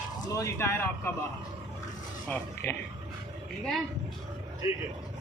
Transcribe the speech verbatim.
लो जी tyre आपका बाहर। Okay ठीक है ठीक है।